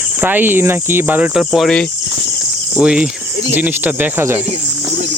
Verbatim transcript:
তাই নাকি বারোটার পরে ওই জিনিসটা দেখা যায়।